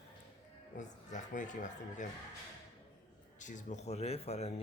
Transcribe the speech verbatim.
اون زخمایی که وقتی میگم چیز بخوره فارنی